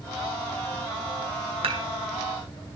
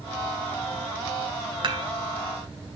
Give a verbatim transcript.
(no speech)